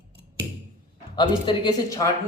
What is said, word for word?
अब इस तरीके से छांटने